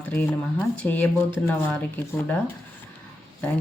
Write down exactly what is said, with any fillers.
శ్రీ నమః. చేయబోతున్న వారికి కూడా